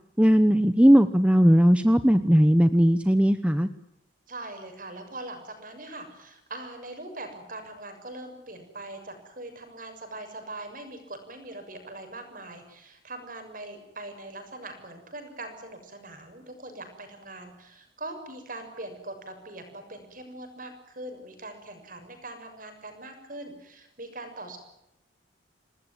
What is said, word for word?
งานไหนที่เหมาะกับเราหรือเราชอบแบบไหนแบบนี้ใช่ไหมคะใช่เลยค่ะแล้วพอหลังจากนั้นเนี่ยค่ะอ่าในรูปแบบของการทำงานก็เริ่มเปลี่ยนไปจากเคยทำงานสบายๆไม่มีกฎไม่มีระเบียบอะไรมากมายทำงานไปไปในลักษณะเหมือนเพื่อนกันสนุกสนานทุกคนอยากไปทำงานก็มีการเปลี่ยนกฎระเบียบมาเป็นเข้มงวดมากขึ้นมีการแข่งขันในการทำงานกันมากขึ้นมีการต่อ